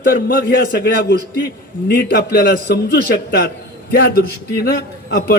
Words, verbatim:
तर मग ह्या सगळ्या गोष्टी नीट आपल्याला समजू शकतात. त्या दृष्टीनं आपण